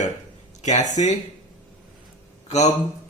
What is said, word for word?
कैसे, कब,